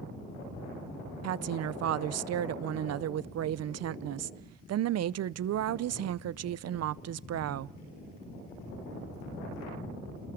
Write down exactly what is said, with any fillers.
Patsy and her father stared at one another with grave intentness. Then the Major drew out his handkerchief and mopped his brow.